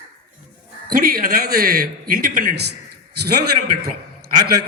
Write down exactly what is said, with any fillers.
குடி அதாவது இண்டிபெண்டன்ஸ் சுதந்திரம் பெற்றோம். ஆயிரத்தி